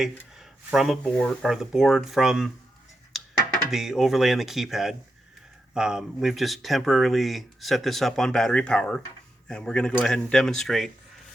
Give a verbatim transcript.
from a board, or the board from the overlay and the keypad. Um, we've just temporarily set this up on battery power, and we're going to go ahead and demonstrate